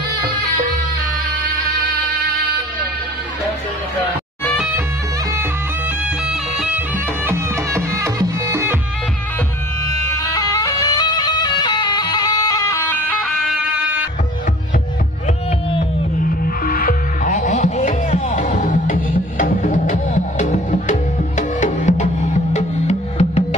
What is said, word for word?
(no speech)